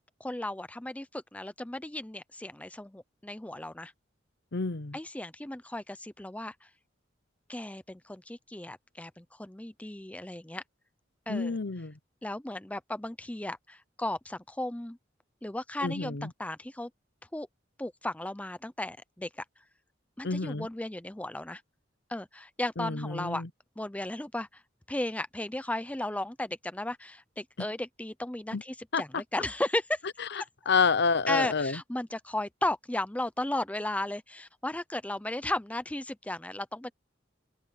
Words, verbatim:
คนเราอะถ้าไม่ได้ฝึกนะ เราจะไม่ได้ยินเนี่ยเสียงในสหัว ในหัวเรานะ อืม ไอ้เสียงที่มันคอยกระซิบเราว่า "แกเป็นคนขี้เกียจ แกเป็นคนไม่ดี" อะไรอย่างเงี้ย เออือ ม แล้วเหมือนแบบ บ บางทีอะกรอบสังคม หรือว่าค่านิอือฮึ ยมต่าง ๆ ที่เขาพู ปลูกฝังเรามาตั้งแต่เด็กอะ มันจะออือฮึ ยู่วนเวียนอยู่ในหัวเรานะ เออ อย่างอืตอนของเราอะม วนเวียนอะไรรู้เปล่า? เพลงอะ เพลงที่เขาให้เราร้องตั้งแต่เด็กจำได้เปล่า? เด็กเอ๋ยเด็กดีต้องมีหน้าที่ สิบ อย่างด้วยกัน เออ เออ ๆ ๆ ๆ มันจะคอยตอกย้ำเราตลอดเวลาเลยว่า ถ้าเกิดเราไม่ได้ทำหน้าที่ สิบ อย่างนั้น เราต้องไป